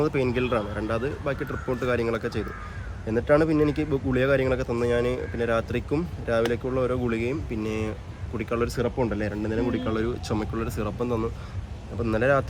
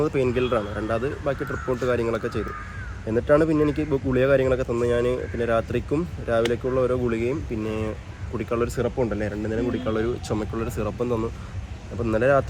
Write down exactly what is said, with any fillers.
അത് പെയിൻ കില്ലറാണ്. രണ്ടാമത് ബാക്കി റിപ്പോർട്ട് കാര്യങ്ങളൊക്കെ ചെയ്തു. എന്നിട്ടാണ് പിന്നെ എനിക്ക് ഗുളിക കാര്യങ്ങളൊക്കെ തന്ന് ഞാൻ പിന്നെ രാത്രിക്കും രാവിലേക്കുള്ള ഓരോ ഗുളികയും പിന്നെ കുടിക്കാനുള്ളൊരു സിറപ്പും ഉണ്ടല്ലേ, രണ്ട് നേരം കുടിക്കാനുള്ളൊരു ചുമക്കുള്ളൊരു സിറപ്പും തന്നു. അപ്പോൾ ഇന്നലെ രാത്രി